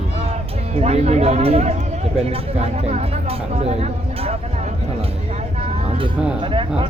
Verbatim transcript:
พรุ่งนี้มื้อเรือนี้จะเป็นการแข่งขันเลยเท่าไหร่สามสิบห้า ห้า